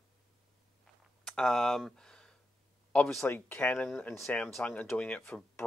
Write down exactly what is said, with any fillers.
Um, obviously, Canon and Samsung are doing it for